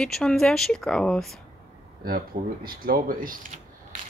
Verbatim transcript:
Sieht schon sehr schick aus. Ja, ich glaube echt,